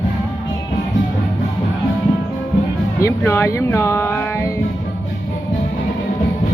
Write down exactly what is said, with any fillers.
ยิ้มหน่อยยิ้มหน่อย